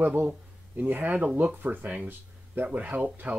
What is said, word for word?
swivel, and you had to look for things that would help tell